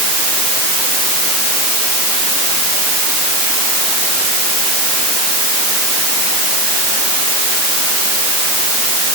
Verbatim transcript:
(no speech)